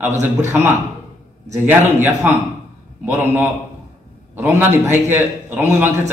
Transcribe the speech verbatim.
abo je buthama je yarung yafang borok no romnani bhaike romui mangkhe